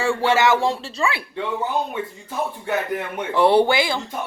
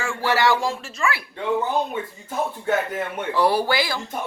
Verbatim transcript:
what I want to drink. Go wrong with you. You talk too goddamn much. Oh, well. You talk